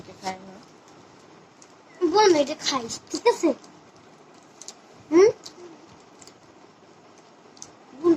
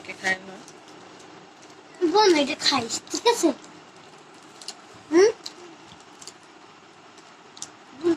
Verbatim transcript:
কে খায় না বোন এটা খাইস ঠিক আছে হুম